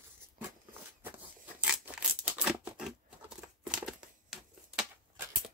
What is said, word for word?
(no speech)